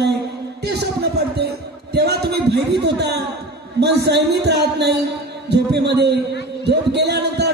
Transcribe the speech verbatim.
ते स्वप्न पडते तेव्हा तुम्ही भयभीत होता, मन संयमित राहत नाही झोपेमध्ये. झोप गेल्यानंतर